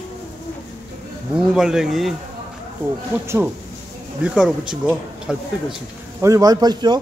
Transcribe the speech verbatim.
무말랭이, 또 고추, 밀가루 묻힌 거 잘 팔고 있습니다. 어머니 많이 파십시오.